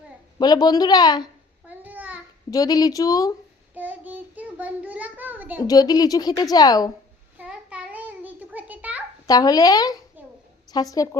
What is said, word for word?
बोलो बंधुरा যদি লিচু যদি লিচু খেতে চাও তাহলে সাবস্ক্রাইব